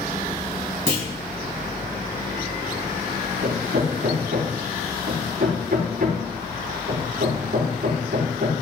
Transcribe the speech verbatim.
(no speech)